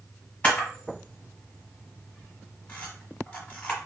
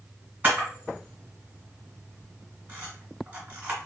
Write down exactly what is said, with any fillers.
(no speech)